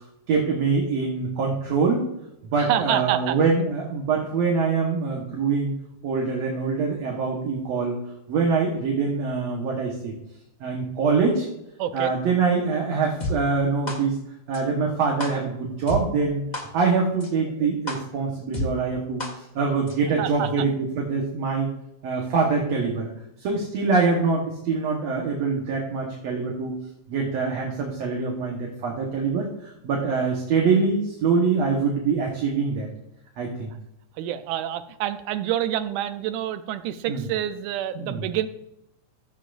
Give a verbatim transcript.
kept me in control. But uh, when uh, but when I am uh, growing older and older, about you call, when I read in uh, what I say uh, in college, Okay. uh, then I uh, have uh, know this uh, that my father have a good job. Then I have to take the responsibility, or I have to uh, get a job very good for this my uh, father caliber. So still I have not still not uh, able that much caliber to get the handsome salary of my that father caliber, but uh, steadily, slowly, I would be achieving that, I think. Uh, yeah, uh, uh, and and you're a young man. You know, twenty-six Mm, is uh, the mm, begin.